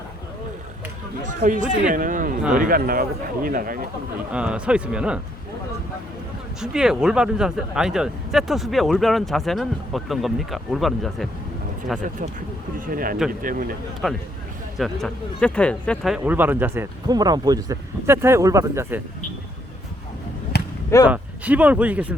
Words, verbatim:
서 있으면은 어. 머리가 안 나가고 다리 나가게끔 돼 있고. 어, 서 있으면은 수비의 올바른 자세, 아니죠. 세터 수비의 올바른 자세는 어떤 겁니까? 올바른 자세. 아, 자세. 세터 포지션이 아니기 저, 때문에. 빨리. 자, 자, 세터의 세터의 올바른 자세. 폼을 한번 보여주세요. 세터의 올바른 자세. 자, 시범을 보여주겠습니다.